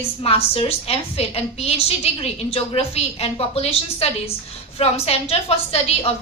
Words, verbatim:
his master's, MPhil and PhD degree in Geography and Population Studies from Center for Study of